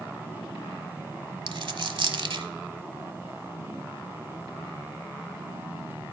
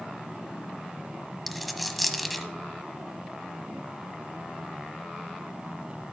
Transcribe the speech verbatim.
(no speech)